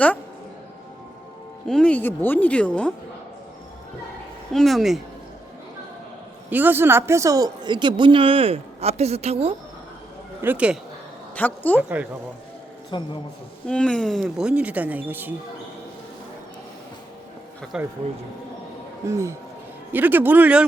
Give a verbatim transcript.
어메 이게 뭔 일이요? 어메 어메 이것은 앞에서 이렇게 문을 앞에서 타고 이렇게 닫고 가까이 가봐. 선 넘어서. 어메 뭔 일이다냐 이것이. 가까이 보여줘. 어메 이렇게 문을 열고